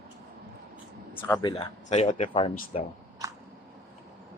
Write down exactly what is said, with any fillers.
Sa kabila. Sayote Farms daw.